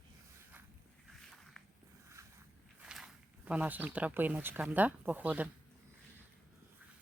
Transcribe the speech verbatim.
По нашим тропиночкам, да, походимо?